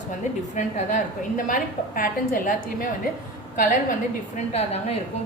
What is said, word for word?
வந்து டிஃப்ரெண்ட்டாக தான் இருக்கும். இந்த மாதிரி பேட்டர்ன்ஸ் எல்லாத்துலேயுமே வந்து கலர் வந்து டிஃப்ரெண்ட்டாக தாங்க இருக்கும்.